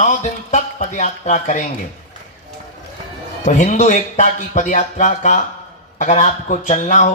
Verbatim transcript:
नौ दिन तक पदयात्रा करेंगे। तो हिंदू एकता की पदयात्रा का अगर आपको चलना हो